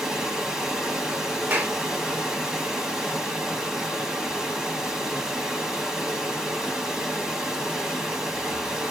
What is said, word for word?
(no speech)